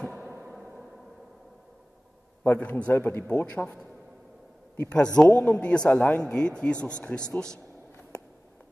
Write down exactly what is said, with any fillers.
weil wir haben selber die Botschaft, die Person, um die es allein geht, Jesus Christus,